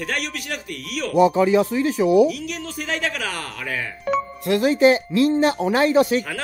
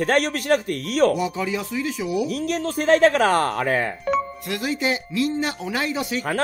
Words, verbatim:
世代呼びしなくていいよ。わかりやすいでしょ？人間の世代だから、あれ。続いて、みんな同い年。